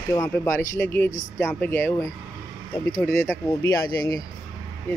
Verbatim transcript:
कि वहाँ पे बारिश लगी हुई जिस जहाँ पे गए हुए हैं, तो अभी थोड़ी देर तक वो भी आ जाएंगे। ये